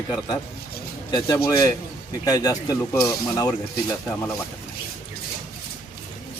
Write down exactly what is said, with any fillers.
करतात, त्याच्यामुळे ते काय जास्त लोक मनावर घेतील असं आम्हाला वाटत नाही.